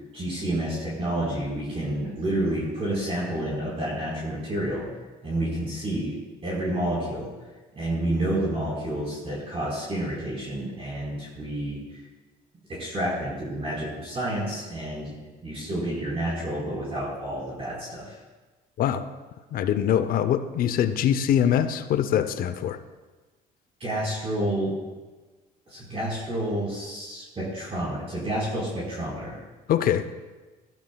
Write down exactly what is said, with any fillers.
G C M S technology, we can literally put a sample in of that natural material and we can see every molecule. And we know the molecules that cause skin irritation, and we extract them through the magic of science, and you still get your natural, but without all the bad stuff. Wow, I didn't know. Uh, what you said, G C M S? What does that stand for? Gastral, it's a gastral spectrometer. It's a gastral spectrometer. Okay.